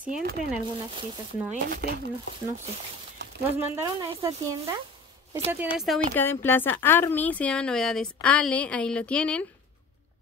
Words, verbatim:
si entre, en algunas piezas no entre, no, no sé. Nos mandaron a esta tienda. Esta tienda está ubicada en Plaza Army, se llama Novedades Ale, ahí lo tienen.